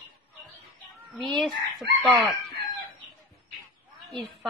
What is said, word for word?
วี สปอร์ต อีก